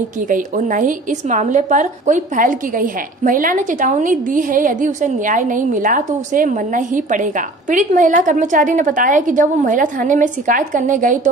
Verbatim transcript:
की गई और न ही इस मामले पर कोई पहल की गई है। महिला ने चेतावनी दी है, यदि उसे न्याय नहीं मिला तो उसे मरना ही पड़ेगा। पीड़ित महिला कर्मचारी ने बताया कि जब वो महिला थाने में शिकायत करने गई तो